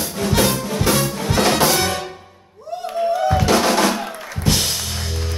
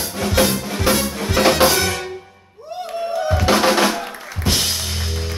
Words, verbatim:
(no speech)